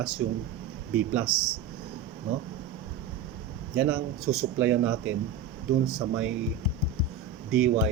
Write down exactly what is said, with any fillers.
yung B plus, no? Yan ang susuplayan natin dun sa may D Y